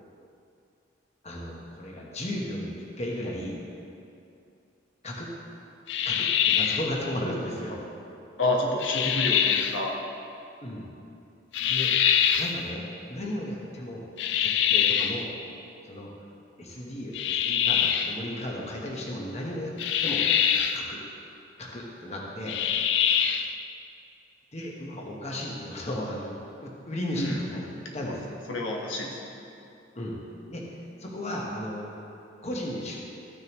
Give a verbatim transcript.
あの、これがじゅうびょうにいっかいぐらいカクッ、カクッって画像が止まるんですよ。ああ、ちょっと初期不良っていうか。うん。で、なんかね、何をやっても設定とかも、その エスディー、エスディー カード、メモリーカードを変えたりしても何をやってもカクッ、カクッってなって、で、まあおかしいってことをあのう売り主の方に言ったんですよ。それはおかしいですね。うん。で、そこはあの個人で出